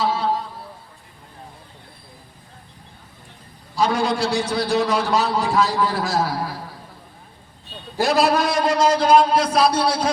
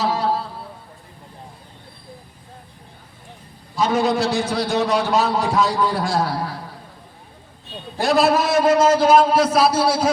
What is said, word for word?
आप लोगों के बीच में जो नौजवान दिखाई दे रहे हैं, ये बाबू वो नौजवान के शादी नहीं